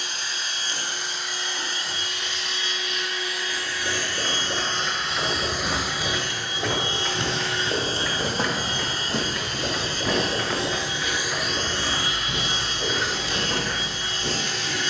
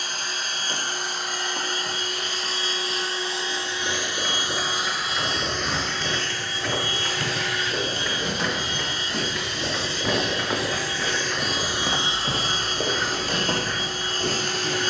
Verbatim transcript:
(no speech)